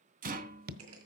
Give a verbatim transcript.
(no speech)